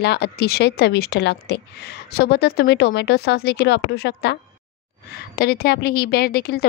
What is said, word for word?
ला अतिशय चविष्ट लागते। सोबतच तुम्ही टोमॅटो सॉस देखील वापरू शकता। तर इथे आपली ही बॅच देखील